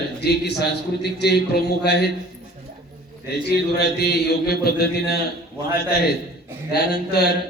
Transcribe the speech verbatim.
जे की सांस्कृतिकचे प्रमुख आहेत त्याची दुराती योग्य पद्धतीने वाहत आहेत. त्यानंतर